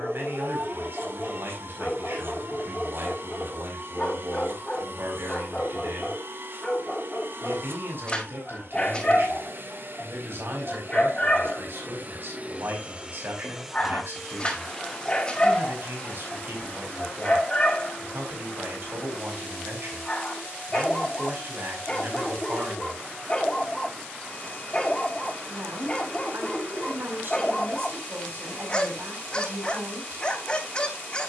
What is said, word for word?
There are many other points on the language might be shown between the life of the blank warlord and the barbarian of today. The Athenians are addicted to ambition, and their designs are characterized by swiftness, alike in conception and execution. Even the genius for keeping what you got, accompanied by a total want of invention, no one forced to act and never go far enough. Well, I managed to get Mister Bolton at the back of U K.